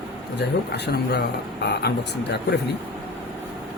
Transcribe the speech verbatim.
তো যাই হোক, আসেন আমরা আনবক্সিংটা করে ফেলি।